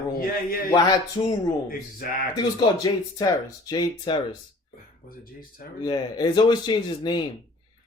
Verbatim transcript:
room. Yeah, yeah, yeah. Well, I had two rooms. Exactly. I think it was called Jade's Terrace. Jade Terrace. Was it Jade's Terrace? Yeah. It's always changed his name.